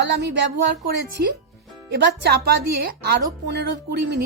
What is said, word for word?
আমি ব্যবহার করেছি। এবার চাপা দিয়ে আরো পনেরো কুড়ি মিনিট